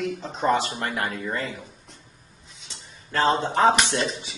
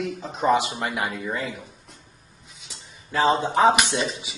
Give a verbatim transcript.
across from my ninety degree angle. Now the opposite,